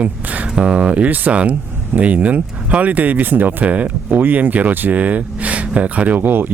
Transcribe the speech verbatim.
어, 일산에 있는 할리 데이비슨 옆에 오이엠 게러지에 가려고